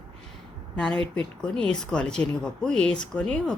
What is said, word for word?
నానబెట్టి పెట్టుకొని వేసుకోవాలి. శనగపప్పు వేసుకొని